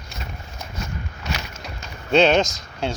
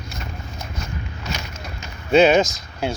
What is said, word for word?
This is